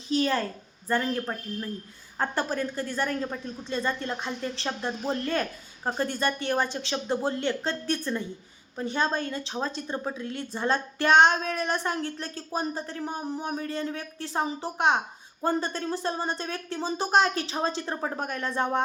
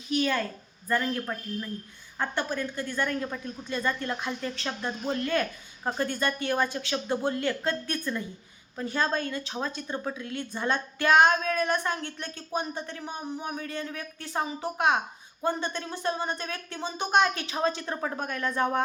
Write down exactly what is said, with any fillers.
ही आहे, जरांगे पाटील नाही. आत्तापर्यंत कधी जरांगे पाटील कुठल्या जातीला खालते एक शब्दात बोलले का, कधी जातीयवाचक शब्द बोलले? कधीच नाही. पण ह्या बाईनं छवा चित्रपट रिलीज झाला त्यावेळेला सांगितलं की कोणता तरी मॉमेडियन व्यक्ती सांगतो का, कोणता तरी मुसलमानाचा व्यक्ती म्हणतो का की छवा चित्रपट बघायला जावा.